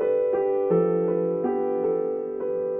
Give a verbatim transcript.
(no speech)